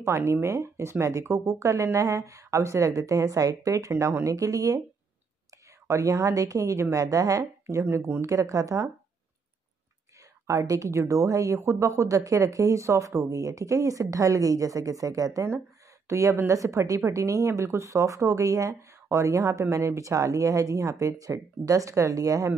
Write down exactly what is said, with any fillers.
पानी में इस मैदे को कुक कर लेना है। अब इसे रख देते हैं साइड पे ठंडा होने के लिए। और यहाँ देखें ये जो मैदा है जो हमने गूंद के रखा था, आटे की जो डो है ये खुद ब खुद रखे रखे ही सॉफ्ट हो गई है। ठीक है, ये इसे ढल गई जैसे कैसे कहते हैं ना, तो ये अब अंदर से फटी फटी नहीं है, बिल्कुल सॉफ्ट हो गई है। और यहाँ पे मैंने बिछा लिया है जी, यहाँ पे डस्ट कर लिया है